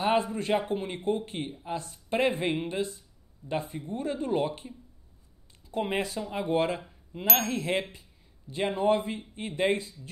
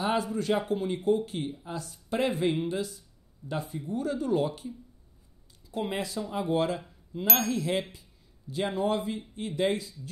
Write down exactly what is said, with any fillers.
A Hasbro já comunicou que as pré-vendas da figura do Loki começam agora na ReHap, dia nove e dez de